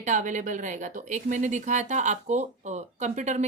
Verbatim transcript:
Data available रहेगा। तो एक मैंने दिखाया था आपको कंप्यूटर में